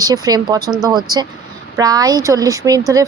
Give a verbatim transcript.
সে frame পছন্দ হচ্ছে। প্রায় চল্লিশ মিনিট ধরে